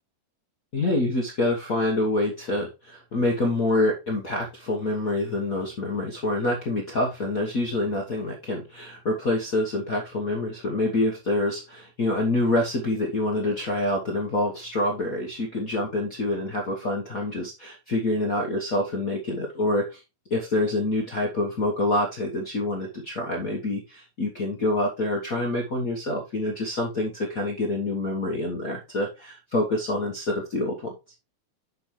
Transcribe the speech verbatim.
Yeah, you just gotta find a way to make a more impactful memory than those memories were, and that can be tough. And there's usually nothing that can replace those impactful memories. But maybe if there's, you know, a new recipe that you wanted to try out that involves strawberries, you could jump into it and have a fun time just figuring it out yourself and making it. Or if there's a new type of mocha latte that you wanted to try, maybe you can go out there or try and make one yourself. You know, just something to kind of get a new memory in there to focus on instead of the old ones.